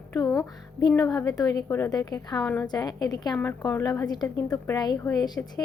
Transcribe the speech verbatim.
একটু ভিন্নভাবে তৈরি করে ওদেরকে খাওয়ানো যায়। এদিকে আমার করলা ভাজিটা কিন্তু প্রায় হয়ে এসেছে।